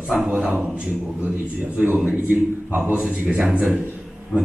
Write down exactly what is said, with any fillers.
散播到我们全国各地去了，所以我们已经跑过十几个乡镇。